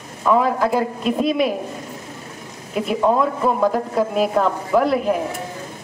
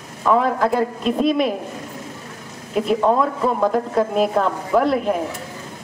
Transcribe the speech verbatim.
और अगर किसी में किसी और को मदद करने का बल है